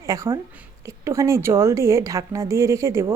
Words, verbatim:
এখন একটুখানি জল দিয়ে ঢাকনা দিয়ে রেখে দেব